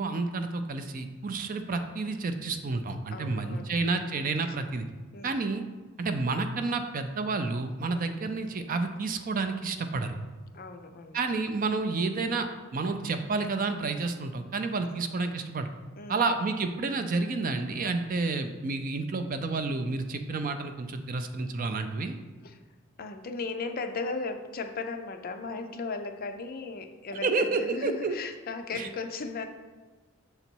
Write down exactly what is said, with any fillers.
అందరితో కలిసి కూర్చొని ప్రతీదీ చర్చిస్తూ ఉంటాం. అంటే అవును. అవును. మంచైనా, చెడైనా ప్రతీదీ. హ్మ్. కానీ అంటే మనకన్నా పెద్దవాళ్ళు మన దగ్గర నుంచి అవి తీసుకోవడానికి ఇష్టపడరు. అవును. అవును. కానీ మనం ఏదైనా మనం చెప్పాలి కదా అని ట్రై చేస్తుంటాం. కానీ వాళ్ళు తీసుకోవడానికి ఇష్టపడరు. హ్మ్. అలా మీకెప్పుడైనా జరిగిందా అండి? అంటే మీ ఇంట్లో పెద్దవాళ్ళు మీరు చెప్పిన మాటలు కొంచెం తిరస్కరించడం అలాంటివి? అంటే నేనే పెద్దగా చెప్ చెప్పాననమాట. మా ఇంట్లో వాళ్ళకి కానీ ఎవరికైనా నాకెందుకొచ్చిందని